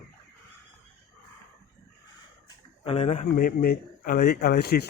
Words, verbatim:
อะไรนะเมเมอะไรอะไรซี